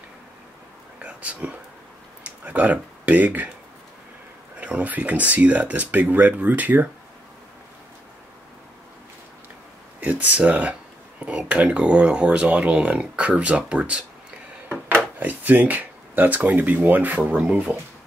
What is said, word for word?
I got some, I've got a big, I don't know if you can see that, this big red root here. It's uh, kind of go horizontal and then curves upwards. I think that's going to be one for removal.